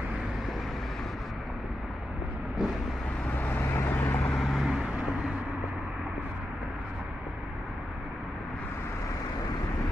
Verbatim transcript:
(no speech)